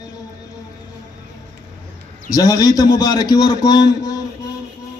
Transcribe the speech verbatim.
زه هغې ته مبارکي ورکوم